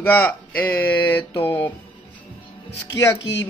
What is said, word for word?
が、えーっと、すき焼き